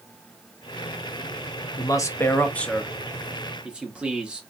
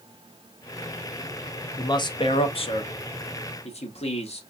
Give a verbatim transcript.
You must bear up, sir, if you please.